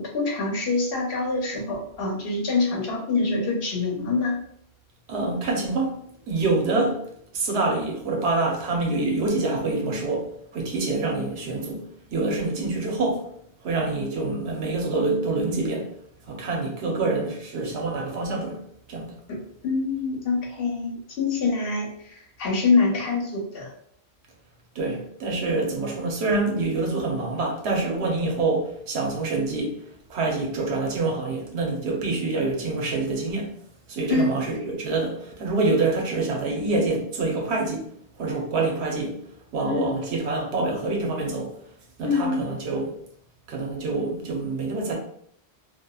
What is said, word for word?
通常是下招的时候，呃，就是正常招聘的时候就只能妈妈。呃，看情况，有的四大里或者八大，他们有有几家会这么说，会提前让你选组；有的是你进去之后，会让你就每个组都轮都轮几遍，啊，看你个个人是想往哪个方向转，这样的。嗯，OK，听起来还是蛮看组的。对，但是怎么说呢？虽然有有的组很忙吧，但是如果你以后想从审计、会计转转到金融行业，那你就必须要有进入审计的经验，所以这个忙是有值得的。但如果有的人他只是想在业界做一个会计，或者说管理会计，往往集团报表合并这方面走，那他可能就可能就就没那么在